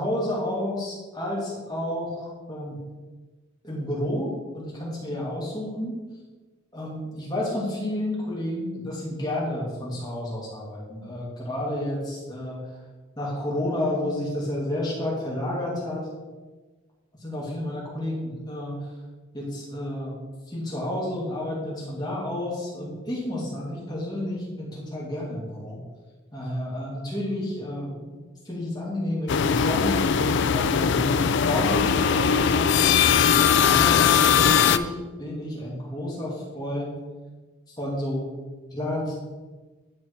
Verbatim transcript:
Hause aus als auch ähm, im Büro und ich kann es mir ja aussuchen. Ähm, ich weiß von vielen Kollegen, dass sie gerne von zu Hause aus arbeiten. Äh, gerade jetzt äh, nach Corona, wo sich das ja sehr stark verlagert hat, sind auch viele meiner Kollegen äh, jetzt äh, viel zu Hause und arbeiten jetzt von da aus. Ähm, ich muss sagen, ich persönlich bin total gerne im Büro. Daher, äh, natürlich äh, finde ich es angenehm, wenn ich die Sonne bin ich ein großer Freund von so Plan